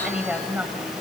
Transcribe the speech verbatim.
Anita, nothing.